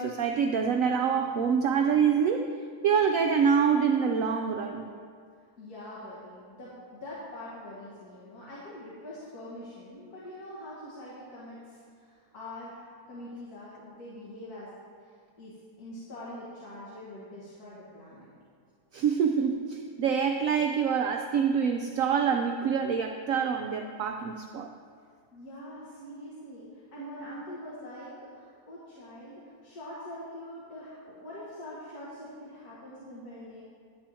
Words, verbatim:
society doesn't allow a home charger easily, you'll get annoyed in the long run. Yeah, buddy. The that part worries me, you know. I can request permission, but you know how society commits our committees are, they behave as is installing a charger will destroy the planet. They act like you are asking to install a nuclear reactor on their parking spot. Yeah, seriously. And one uncle was like, "Oh, child, short circuit. uh, What if short short circuit happens in the building?"